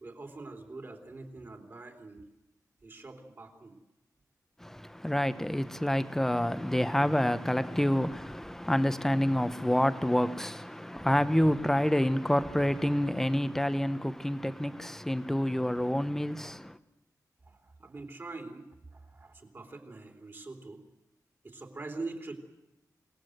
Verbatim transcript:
were often as good as anything I'd buy in a shop back home. Right, it's like uh, they have a collective understanding of what works. Have you tried incorporating any Italian cooking techniques into your own meals? I've been trying to perfect my risotto. It's surprisingly tricky,